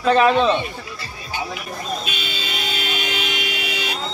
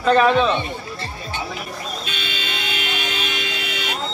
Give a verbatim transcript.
కాదు